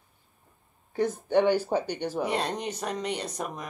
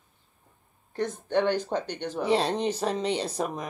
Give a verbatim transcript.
Because L A is quite big as well. Yeah, and you say meet us somewhere